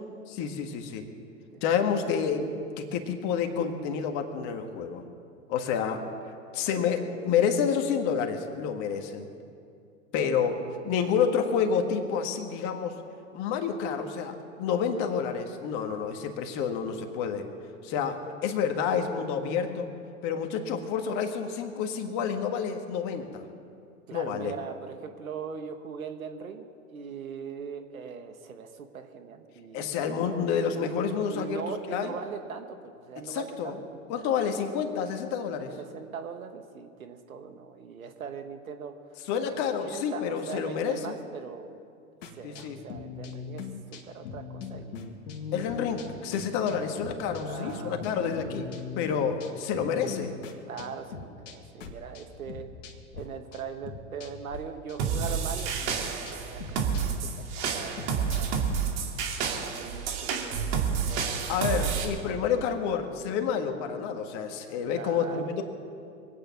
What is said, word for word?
Sí, sí, sí, sí. Ya vemos que, que- qué tipo de contenido va a tener el juego. O sea, ¿se me, merecen esos cien dólares? Lo merecen. Pero ningún otro juego tipo así, digamos, Mario Kart, o sea, noventa dólares. No, no, no, ese precio no, no se puede. O sea, es verdad, es mundo abierto, pero muchachos, Forza Horizon cinco es igual y no vale noventa. No Claro, vale. mira, por ejemplo, yo jugué Elden Ring y eh, se ve súper genial. Es Y, el mundo de los mejores mundos y abiertos no, que y no hay. vale tanto, pues, o sea, no vale tanto. Exacto. ¿Cuánto vale? Cincuenta, sesenta dólares. Sesenta dólares y tienes todo, ¿no? Y esta de Nintendo Suena caro, sí, cuesta, o pero se sea, lo vende merece. más, pero sí, Sí, o sea, sí. Elden Ring es súper otra cosa. Y, Elden Ring, sesenta dólares, suena caro, sí, suena ah, caro desde aquí, pero se lo merece. claro, sí, sí, mira, este, en el trailer de Mario, yo jugaba Mario y me parecía súper A ver, sí, pero el Mario Kart World se ve malo para nada, o sea, se ve como tremendo